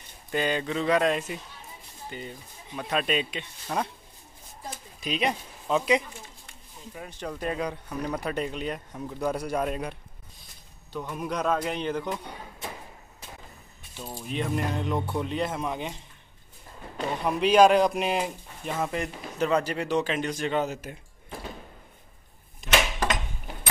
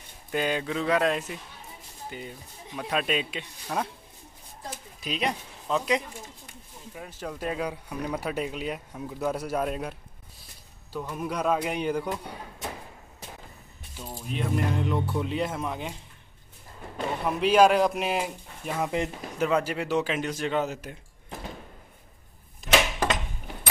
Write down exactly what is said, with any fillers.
ते गुरु घर आए सी ते मत्था टेक के, है ना? ठीक है, ओके फ्रेंड्स, चलते हैं घर। हमने मत्था टेक लिया, हम गुरुद्वारे से जा रहे हैं घर। तो हम घर आ गए, ये देखो। तो ये हमने लोग खोल लिया है, हम आ गए। तो हम भी यार अपने यहाँ पे दरवाजे पे दो कैंडल्स जगा देते हैं।